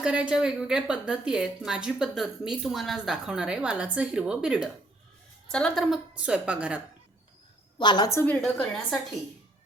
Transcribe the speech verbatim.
करायच्या वेगवेगळ्या पद्धती आहेत. माझी पद्धत मी तुम्हाला आज दाखवणार आहे वालाचं हिरवं बिरडं. चला तर मग स्वयंपाकघरात. वालाचं बिरडं करण्यासाठी